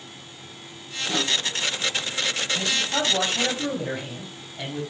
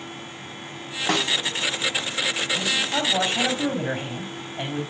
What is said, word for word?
You just have blush on a blue in her hand, and with